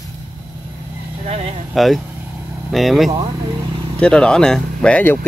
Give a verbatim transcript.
Ừ nè mấy trái đỏ đỏ nè, bẻ dục